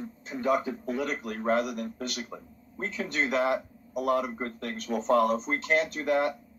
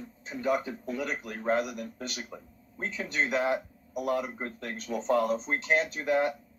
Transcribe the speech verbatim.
conducted politically rather than physically. We can do that. A lot of good things will follow. If we can't do that,